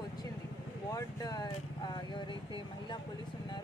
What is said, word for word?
వచ్చింది. వార్డ్ ఎవరైతే మహిళా పోలీసు ఉన్నారో